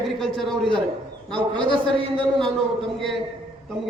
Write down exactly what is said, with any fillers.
Agriculture ಅವರು ಇದ್ದಾರೆ. ನಾವು ಕಳೆದ ಸರಿಯಿಂದನೂ ನಾನು ತಮಗೆ ತಮಗೆ